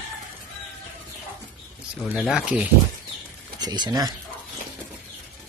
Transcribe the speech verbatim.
So lalaki, isa-isa na.